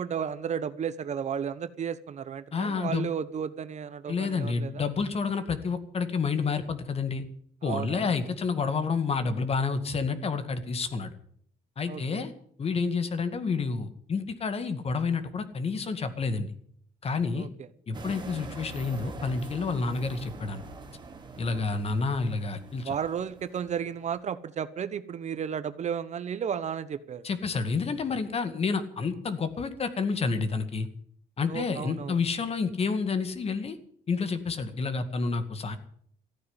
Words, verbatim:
డ అందరూ డబ్బులేసారు కదా! వాళ్ళు అందరూ తీసేసుకున్నారా ఆ! వెంటనే? వాళ్ళు డబ్ వద్దు వద్దని అనడం గాని లేదండి. ఏమనలేదా? డబ్బులు చూడగానే ప్రతి ఒక్కడికి మైండ్ మారిపోద్ది కదండీ! పోన్లే అవునవును. అయితే చిన్న గొడవ అవ్వడం మా డబ్బులు బానే వచ్చేసాయన్నట్టు ఎవడికాడు తీసుకున్నాడు. అయితే ఓకే. వీడేం చేశాడంటే వీడు ఇంటికాడ ఈ గొడవయినట్టు కూడా కనీసం చెప్పలేదండి. కానీ ఓకే. ఎప్పుడైతే సిట్యుయేషన్ అయిందో వాళ్ళ ఇంటికెళ్ళి వాళ్ళ నాన్నగారికి చెప్పాడన్న. ఇలాగ నాన్న ఇలాగ అఖిల్ చెప్ వారం రోజుల క్రితం జరిగింది మాత్రం అప్పుడు చెప్పలేదు. ఇప్పుడు మీరిలా డబ్బులివ్వంగాల్నే ఎళ్లి వాళ్ళ నాన్నకి చెప్పారు. చెప్పేసాడు. ఎందుకంటే మరింకా నేను అంత గొప్ప వ్యక్తిలా కనిపించానండి తనకి. అంటే ఓహ్! ఇంత అవునవును. విషయంలో ఇంకేముంది అనేసి వెళ్లి ఇంట్లో చెప్పేసాడు. ఇలాగ తను నాకు సా